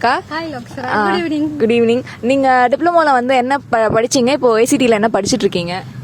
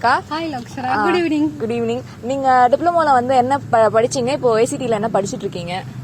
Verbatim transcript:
அக்கா. Hi லக்ஷரா. Good evening. Good evening. நீங்க டிப்ளமோல வந்து என்ன படிச்சீங்க? இப்போ ஐசிடில என்ன படிச்சிட்டு இருக்கீங்க?